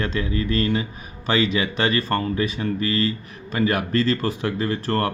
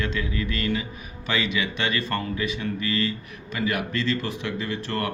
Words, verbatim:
ਤਿਆਰੀ ਅਧੀਨ ਭਾਈ ਜੈਤਾ ਜੀ ਫਾਊਂਡੇਸ਼ਨ ਦੀ ਪੰਜਾਬੀ ਦੀ ਪੁਸਤਕ ਦੇ ਵਿੱਚੋਂ